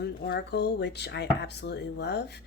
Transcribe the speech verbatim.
Oracle, which I absolutely love.